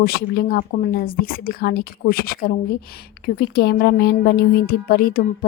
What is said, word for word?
वो शिवलिंग आपको मैं नज़दीक से दिखाने की कोशिश करूँगी, क्योंकि कैमरा मैन बनी हुई थी परी, तुम